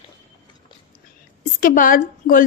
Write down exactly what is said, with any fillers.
इसके बाद गोल्डन